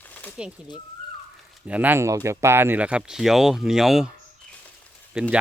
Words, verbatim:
ไปเก่งขี้เล็กอย่านั่งออกจากปลานี่แหละครับเขียวเหนียวเป็นย